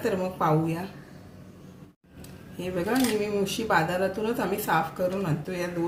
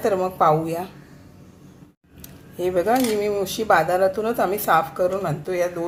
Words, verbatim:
तर मग पाहूया. हे बघा, ही मी मुशी बाजारातूनच आम्ही साफ करून आणतो. या दोन